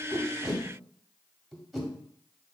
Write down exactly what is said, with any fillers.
(no speech)